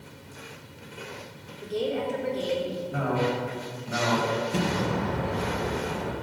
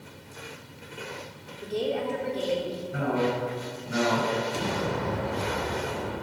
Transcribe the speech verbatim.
Brigade after brigade. No. No.